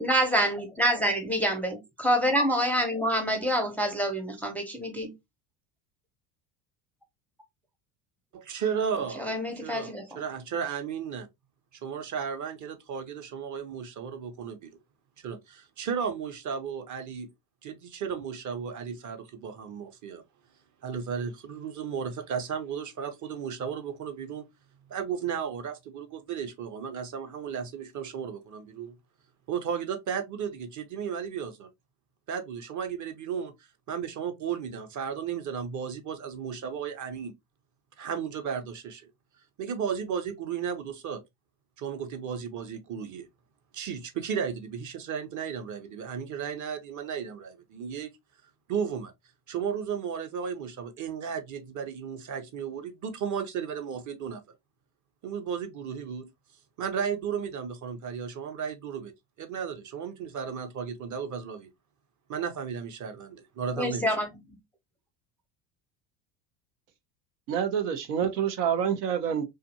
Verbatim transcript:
نزنید نزنید میگم به کاورم آقای امین محمدی و ابوالفضل آبی میخوام. به کی میدی؟ چرا؟ که آقای مهدی فتحی بخوام. چرا چرا امین نه؟ شما رو شهروند کرده، تارگت شما آقای مجتبی رو بکنه بیرون. چرا؟ چرا مجتبی و علی جدی چرا مجتبی و علی فروخی با هم مافیا؟ علی فروخی روز معرفه قسم گذاشت فقط خود مجتبی رو بکنه بیرون. بعد گفت نه آقا، رفت گروه گفت ولش کن آقا، من قسم همون لحظه بشونم شما رو بکنم بیرون. بابا تارگتات بد بوده دیگه، جدی میگم علی بیازار بد بوده. شما اگه بره بیرون من به شما قول میدم فردا نمیذارم بازی باز از مجتبی آقای امین همونجا برداشته شه. میگه بازی بازی گروهی نبود استاد. شما میگفتی بازی بازی گروهیه. چی به کی رأی دادی؟ به هیچ کس رأی ندیدم رأی بدی. به امین که رأی ندادی، من ندیدم رأی بدی. این یک. دوما شما روز معارفه آقای مجتبی اینقدر جدی برای این فکت می آوردی، دو تا ماکس داری برای مافیا دو نفر. امروز بازی گروهی بود. من رأی دو رو میدم به خانم پریا، شما هم رأی دو رو بدید. اب نداره. شما میتونید فردا من تارگت کنید ابوالفضل آبی. من نفهمیدم این شهرونده. ناراحتم نمیشه. نه داداش اینا تو رو شهروند کردن،